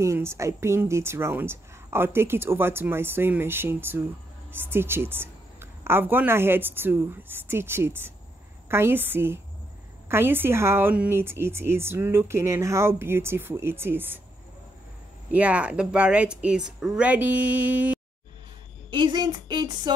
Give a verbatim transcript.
pins, I pinned it round. I'll take it over to my sewing machine to stitch it. I've gone ahead to stitch it. Can you see? Can you see how neat it is looking and how beautiful it is? Yeah, the barrette is ready. Isn't it so